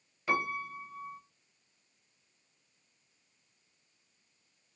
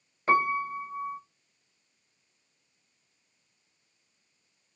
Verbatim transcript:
(no speech)